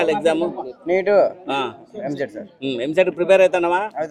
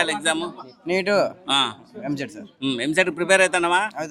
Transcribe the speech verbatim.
Exam NEET EAMCET sir EAMCET prepare అవుతున్నావా?